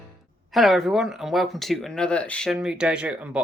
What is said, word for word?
Hello everyone and welcome to another Shenmue Dojo unboxing.